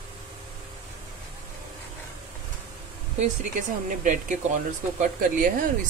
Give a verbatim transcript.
तो इस तरीके से हमने ब्रेड के कॉर्नर्स को कट कर लिया है और इस